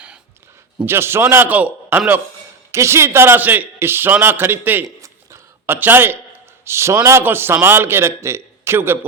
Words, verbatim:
जो सोना को हम लोग किसी तरह से इस सोना खरीदते और चाहे सोना को संभाल के रखते, क्योंकि